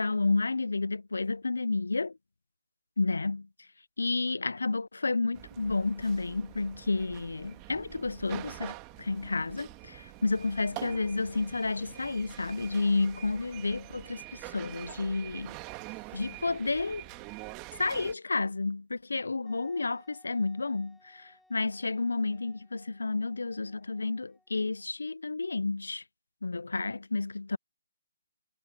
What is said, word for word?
aula online veio depois da pandemia, né, e acabou que foi muito bom também, porque é muito gostoso você ficar em casa, mas eu confesso que às vezes eu sinto saudade de sair, sabe, de conviver com outras pessoas, de de poder sair de casa, porque o home office é muito bom, mas chega um momento em que você fala: "Meu Deus, eu só tô vendo este ambiente, o meu quarto, meu escritório".